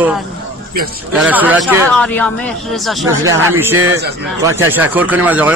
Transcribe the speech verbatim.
در صورت که مثل همیشه با تشکر کنیم از آقای